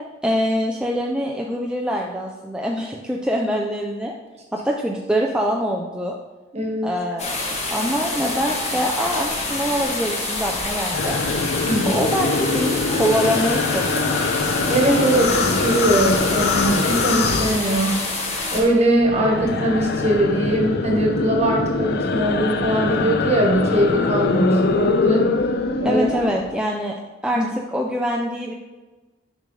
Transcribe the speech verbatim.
Eee, şeylerini yapabilirlerdi aslında, emel kötü emellerini. Hatta çocukları falan oldu. Evet. Eee, ama nedense, "A, aslında olabilir." Şimdi aklıma geldi. O belki bir kovalamaydı. Evet, evet, düşünüyorum. Yani, öyle arkasından iş çevireyim, hani Love Artık Unutulmaz'ı falan biliyordu ya, bir keyfi kalmamıştı. Evet, evet. Yani artık o güvendiği